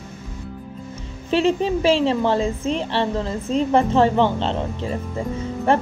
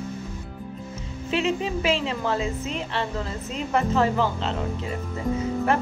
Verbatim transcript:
فیلیپین بین مالزی، اندونزی و تایوان قرار گرفته و